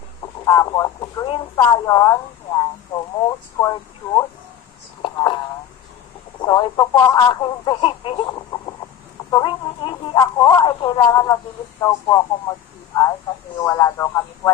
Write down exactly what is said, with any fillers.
Tapos, si Green Zion, yan. So, most for truth. Yan. So, ito po ang aking baby. Tuwing iihi ako, ay kailangan mabilis daw po ako mag-C R kasi wala daw kami.